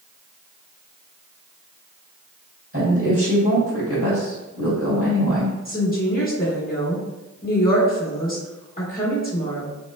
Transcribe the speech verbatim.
And if she won't forgive us, we'll go anyway. Some juniors better know. New York fellows are coming tomorrow.